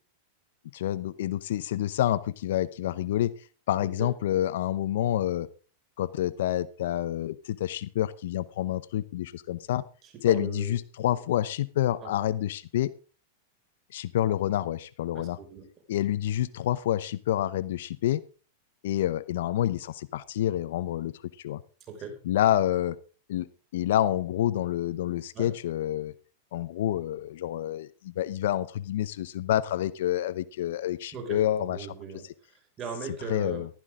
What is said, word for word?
Tu vois? Do et donc c'est c'est de ça un peu qu'il va qu'il va rigoler. Par Mmh. exemple, heu, à un moment, heu, quand, heu, tu as tu as, heu, tu sais, tu as Shipper qui vient prendre un truc ou des choses comme ça, tu sais, Shipper elle lui dit le juste trois fois: «Shipper, ah, arrête de shipper». Shipper le renard, ouais, Shipper le ah, c'est renard trop bien. et elle lui dit juste trois fois: «Shipper, arrête de shipper» et heu et normalement, il est censé partir et rendre le truc, tu vois? OK. Là, heu, l et là, en gros, dans le dans le Ouais. sketch, heu, en gros, heu, genre, heu, il va il va entre guillemets se se battre avec, heu, avec, heu, avec OK, Shipper, je machin, vois enfin, tu vois? bien. C'est Il y a un c'est mec, très, heu heu